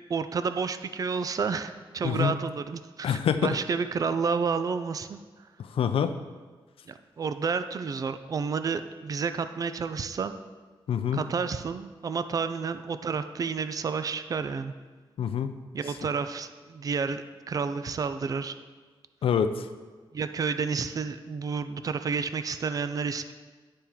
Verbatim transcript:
ortada boş bir köy olsa çok rahat olurdum. Başka bir krallığa bağlı olmasın. Ya, orada her türlü zor. Onları bize katmaya çalışsan katarsın ama tahminen o tarafta yine bir savaş çıkar yani. Ya o taraf diğer krallık saldırır. Evet. Ya köyden iste bu, bu tarafa geçmek istemeyenler is